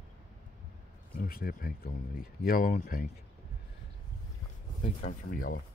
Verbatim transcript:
Mostly a pink only. Yellow and pink. I think I'm from yellow.